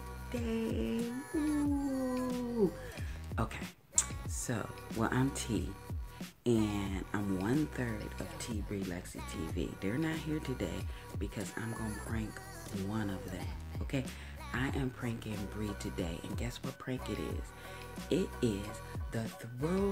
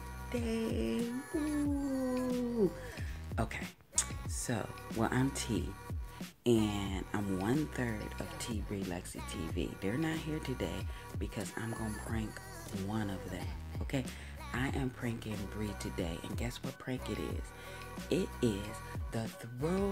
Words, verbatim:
Dang. Ooh. Okay, so, well, I'm T, and I'm one third of T Bree Lexi T V. They're not here today because I'm gonna prank one of them, okay? I am pranking Bree today, and guess what prank it is? It is the throw